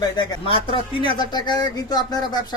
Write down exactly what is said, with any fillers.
ভাই দেখেন মাত্র তিন হাজার টাকা কিন্তু আপনারা ব্যবসা